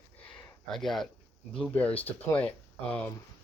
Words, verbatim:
I got blueberries to plant. Um,